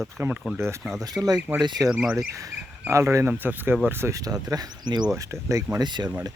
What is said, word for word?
Subscribe ಮಾಡ್ಕೊಂಡು ಅಷ್ಟು ಆದಷ್ಟು ಲೈಕ್ ಮಾಡಿ ಶೇರ್ ಮಾಡಿ. ಆಲ್ರೆಡಿ ನಮ್ಮ ಸಬ್ಸ್ಕ್ರೈಬರ್ಸು ಇಷ್ಟ ಆದರೆ ನೀವು ಅಷ್ಟೇ ಲೈಕ್ ಮಾಡಿ ಶೇರ್ ಮಾಡಿ.